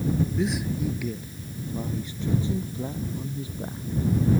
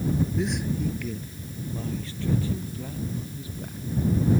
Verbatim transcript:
This he did while he stretching flat on his back.